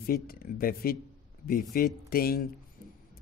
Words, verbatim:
befit, befitting